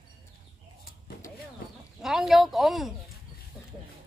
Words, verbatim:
Ngon vô cùng.